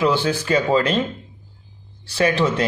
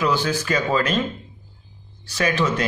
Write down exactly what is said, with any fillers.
Process के according set होते हैं।